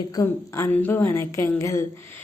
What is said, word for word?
அன்பு வணக்கங்கள்.